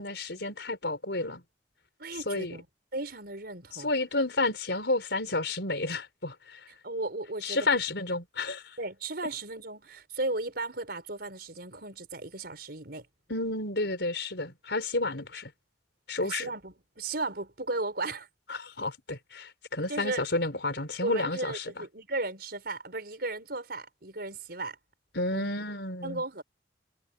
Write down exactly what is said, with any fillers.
在时间太宝贵了，我也觉得所以非常的认同。做一顿饭前后三小时没了，不，呃我我我觉得不吃饭十分钟。对，吃饭十分钟，所以我一般会把做饭的时间控制在一个小时以内。嗯，对对对，是的，还要洗碗呢，不是？啊，收拾。洗碗不洗碗不不归我管，好，对，可能就是三个小时有点夸张，前后两个小我们是时吧。就是一个人吃饭，啊不是一个人做饭，一个人洗碗，我们分嗯，工合作。